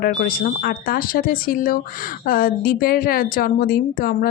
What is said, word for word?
Order করেছিলাম। আর তার সাথে ছিল দীপের জন্মদিন, তো আমরা